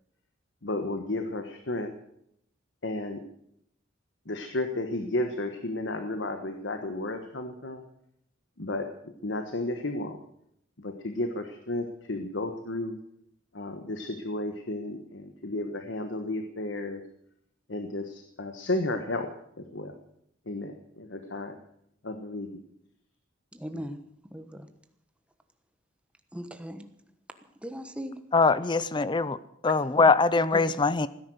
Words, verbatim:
but will give her strength. And the strength that he gives her, she may not realize exactly where it's coming from, but not saying that she won't, but to give her strength to go through uh, this situation and to be able to handle the affairs and just uh, send her help as well. Amen. In her time of need. Amen. We will. Okay. Did I see? Uh, yes, ma'am. It, uh, well, I didn't raise my hand.